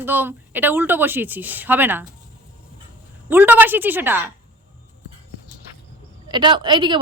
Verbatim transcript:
একদম এটা উল্টো বসিয়েছিস, হবে না, উল্টো বসিয়েছিস ওটা, এটা এইদিকে